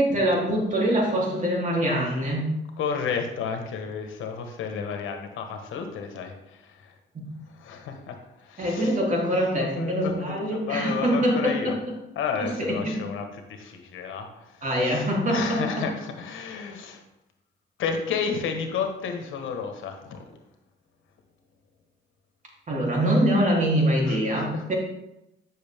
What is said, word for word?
dell'abbutto lì, la fossa delle Marianne. Corretto, anche questo, la fossa delle Marianne. Ma mazza, tutte le sai. Eh, ti tocca ancora a te, se me lo sbagli. Vado, vado ancora io. Allora adesso sì. Conosco una più difficile, no? Ah, yeah. Perché i fenicotteri sono rosa? Allora, non ne ho la minima idea.